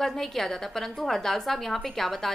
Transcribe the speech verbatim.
नहीं किया जाता। परंतु हरदाल साहब यहाँ पे क्या बता